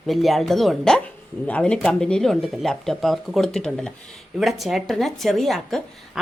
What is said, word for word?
വലിയ ആളുടേതും ഉണ്ട്, അവന് കമ്പനിയിലും ഉണ്ട് ലാപ്ടോപ്പ്, അവർക്ക് കൊടുത്തിട്ടുണ്ടല്ലോ. ഇവിടെ ചേട്ടന് ചെറിയ ആൾക്ക്